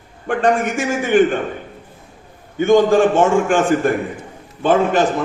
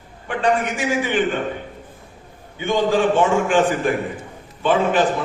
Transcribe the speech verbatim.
But ನಮಗೆ ಇತಿಮಿತಿಗಳಿದ್ದಾವೆ. ಇದು ಒಂಥರ ಬಾರ್ಡರ್ ಕ್ರಾಸ್ ಇದ್ದಂಗೆ. Border cross